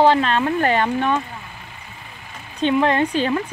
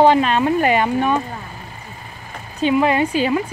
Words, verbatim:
เพราะว่าน้ำมันแหลมเนาะทิมไว้จังซี่มัน